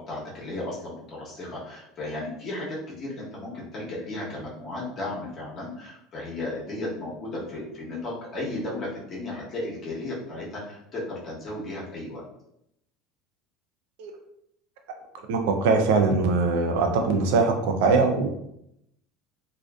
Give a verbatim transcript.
بتاعتك اللي هي أصلًا مترسخة، فيعني في حاجات كتير أنت ممكن تلجأ ليها كمجموعات دعم فعلًا، فهي ديّة موجودة في في نطاق أي دولة في الدنيا هتلاقي الجالية بتاعتها تقدر تنزوي ليها في أي وقت. كلامك واقعي فعلًا، وأعتقد نصايحك واقعية و